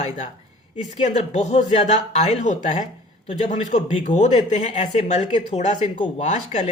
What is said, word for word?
फायदा, इसके अंदर बहुत ज्यादा ऑयल होता है, तो जब हम इसको भिगो देते हैं ऐसे मल के थोड़ा से इनको वॉश कर लेते